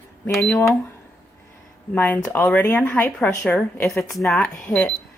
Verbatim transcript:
manual. Mine's already on high pressure. If it's not hit